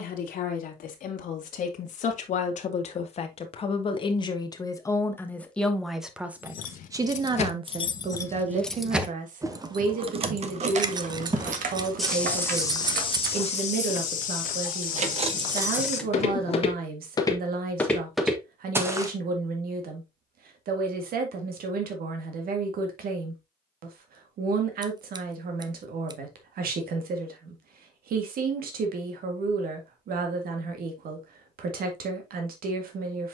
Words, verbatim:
Had he carried out this impulse, taken such wild trouble to effect a probable injury to his own and his young wife's prospects? She did not answer, but without lifting her dress, waded between the jewelled linen of all the paper blooms, into the middle of the plot where he was. The houses were held on lives, and the lives dropped, and your agent wouldn't renew them. Though it is said that Mister Winterbourne had a very good claim, one outside her mental orbit, as she considered him. He seemed to be her ruler rather than her equal, protector and dear familiar